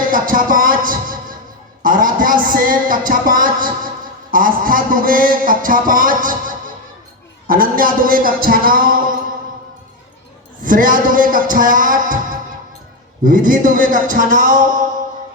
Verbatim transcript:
कक्षा पाँच, आराध्या सेन कक्षा पाँच, आस्था दुबे कक्षा पाँच, अनन्या दुबे कक्षा नौ, श्रेया दुबे कक्षा आठ, विधि दुबे कक्षा नौ,